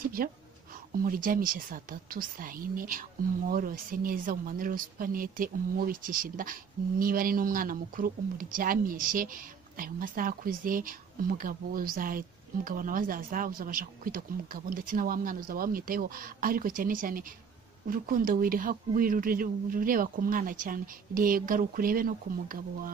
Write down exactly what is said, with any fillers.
sibyo umuryamishe saa tatu saa ine umworose neza umanure supanete umwubikisha inda niba ari n'umwana mukuru umuryamishe ayo masaha akuze umugabo uza umugabo nabazaza uzabasha kwita ku mugabo ndetse na wa mwana uzaba wamwitayeho ariko cyane cyane urukundo wiriha wirureba ku mwana cyane rega rukurebe no ku mugabo wawe